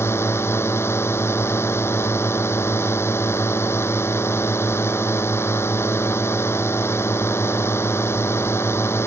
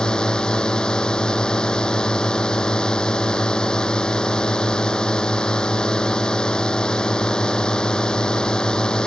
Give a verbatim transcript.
(no speech)